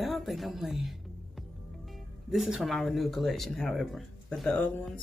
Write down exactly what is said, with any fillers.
I don't think I'm playing. This is from our new collection, however, but the other ones,